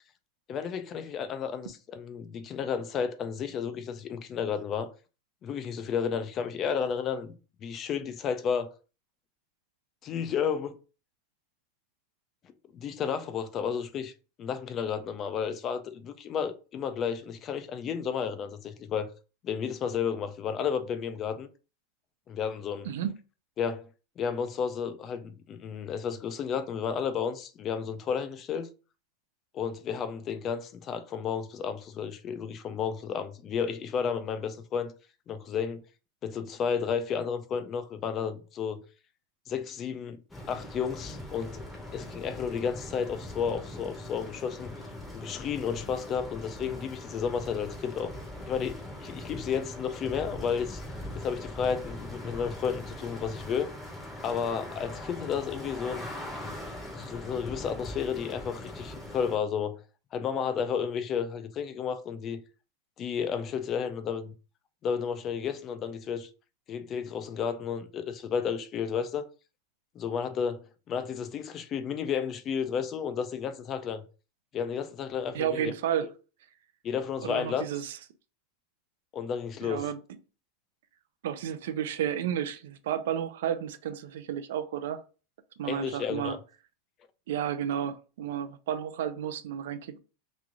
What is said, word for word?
Im Endeffekt kann ich mich an an an das an die Kindergartenzeit an sich, also wirklich, dass ich im Kindergarten war, wirklich nicht so viel erinnern. Ich kann mich eher daran erinnern, wie schön die Zeit war, die ich, ähm die ich danach verbracht habe, also sprich nach dem Kindergarten immer, weil es war d wirklich immer immer gleich und ich kann mich an jeden Sommer erinnern tatsächlich, weil wir haben jedes Mal selber gemacht. Wir waren alle bei bei mir im Garten und wir hatten so 'n Mhm. ja, wir haben bei uns zu Hause halt 'n 'n etwas größeren Garten und wir waren alle bei uns. Wir haben so 'n Tor dahingestellt und wir haben den ganzen Tag von morgens bis abends Fußball gespielt, wirklich von morgens bis abends. Wir ich ich war da mit meinem besten Freund, meinem Cousin, mit so zwei, drei, vier anderen Freunden noch. Wir waren da so sechs, sieben, acht Jungs und es ging einfach nur die ganze Zeit aufs Tor, aufs Tor, aufs Tor geschossen und geschrien und Spaß gehabt und deswegen liebe ich diese Sommerzeit als Kind auch. Ich meine, ich ich liebe sie jetzt noch viel mehr, weil jetzt jetzt habe ich die Freiheit, mit mit meinen Freunden zu tun, was ich will. Aber als Kind war das irgendwie so 'n so so 'ne gewisse Atmosphäre, die einfach richtig toll war so. Halt Mama hat einfach irgendwelche halt Getränke gemacht und die die, ähm, stellt sie dahin und dann da wird noch mal schnell gegessen und dann geht's wieder direkt direkt raus in 'n Garten und e es wird weitergespielt, weißt du? So, man hatte man hat dieses Dings gespielt, Mini-W M gespielt, weißt du, und das den ganzen Tag lang. Wir haben den ganzen Tag lang einfach Ja, auf jeden Fall. Jeder von uns war Oder ein noch Glas dieses und dann ging's Ja, los. oder die noch dieses typische Englisch, dieses Ba Ball hochhalten, das kennst du sicherlich auch, oder? Dass man Englisch, einfach ja immer genau. ja genau, wo man Ball hochhalten muss und dann reinkicken.